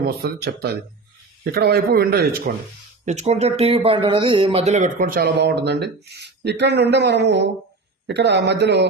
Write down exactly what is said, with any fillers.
వస్తుంది చెప్తుంది. ఇక్కడ వైపు విండో ఇచ్చుకోండి. ఇచ్చుకుంటే టీవీ పాయింట్ అనేది మధ్యలో పెట్టుకోండి, చాలా బాగుంటుందండి. ఇక్కడ నుండే మనము ఇక్కడ మధ్యలో